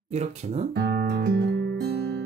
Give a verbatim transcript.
이렇게는